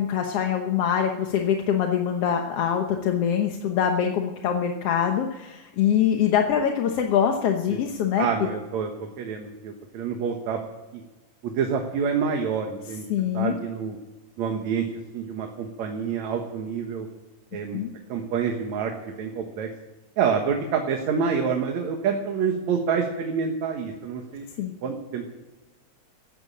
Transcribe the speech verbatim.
encaixar em alguma área que você vê que tem uma demanda alta também, estudar bem como que tá o mercado. E, e dá para ver que você gosta disso, né? Ah, eu tô, eu tô querendo, eu tô querendo voltar, porque o desafio é maior, entende? Sim. Você tá ali no, no ambiente assim, de uma companhia alto nível, é, campanhas de marketing bem complexas. É, a dor de cabeça é maior, mas eu, eu quero pelo menos voltar a experimentar isso. Eu não sei Sim. quanto tempo